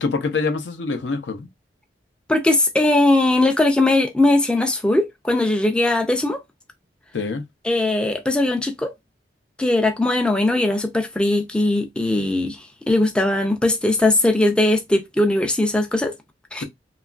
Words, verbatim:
¿Tú por qué te llamas Azulejo en el juego? Porque es, eh, en el colegio me, me decían azul cuando yo llegué a décimo. Sí. Eh, pues había un chico que era como de noveno y era súper friki y, y le gustaban pues estas series de Steve Universe y esas cosas.